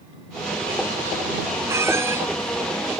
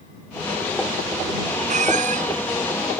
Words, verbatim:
(no speech)